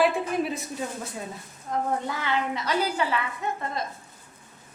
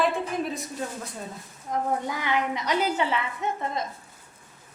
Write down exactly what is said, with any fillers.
आयो त के मेरो स्कुटरमा बसेर होला अब ला आएन अलिअलि त लाएको थियो तर